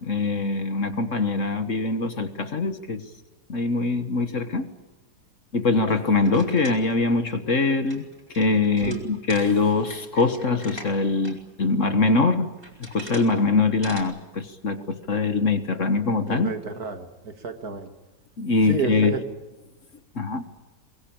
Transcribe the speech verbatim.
Eh, una compañera vive en Los Alcázares, que es ahí muy, muy cerca, y pues nos recomendó que ahí había mucho hotel, que, que hay dos costas, o sea, el, el Mar Menor, la costa del Mar Menor y la, pues, la costa del Mediterráneo como tal. El Mediterráneo, exactamente. Y sí, que... Ajá.